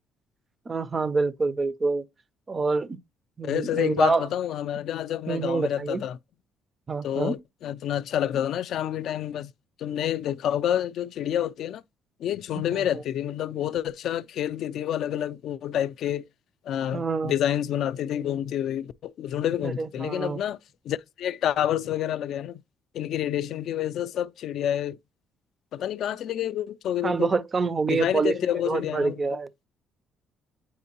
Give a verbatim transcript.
अ, हाँ, बिल्कुल, बिल्कुल और अरे जैसे एक बात गाँव बताऊँ हमारे यहाँ जब मैं हुँ, गाँव हुँ, में रहता बताइए। था हाँ, तो हाँ। इतना अच्छा लगता था ना शाम के टाइम। बस तुमने देखा होगा जो चिड़िया होती है ना, ये झुंड में हाँ, रहती थी, मतलब बहुत अच्छा खेलती थी वो, अलग अलग वो टाइप के हाँ। डिजाइन बनाती थी घूमती हुई, वो झुंड में अरे घूमती थी। लेकिन अब हाँ, ना जब से ये टावर्स वगैरह लगे हैं ना, इनकी रेडिएशन की वजह से सब चिड़ियाएं पता नहीं कहाँ चली गई, लुप्त हो गई हाँ, बिल्कुल, बहुत कम हो गई है, दिखाई नहीं देती पॉल्यूशन अब भी वो बहुत चिड़िया बढ़ ना। गया है।